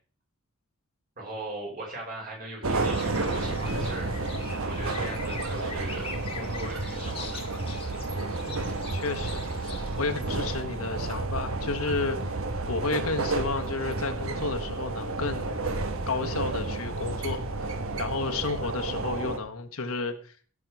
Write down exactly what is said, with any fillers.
然后我下班还能有精力去干我喜欢的事儿，我觉得这样子才是工作有意义。确实，我也很支持你的想法，就是我会更希望就是在工作的时候能更高效的去工作，然后生活的时候又能就是